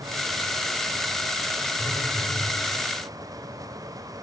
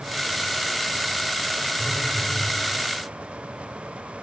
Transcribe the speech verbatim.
(no speech)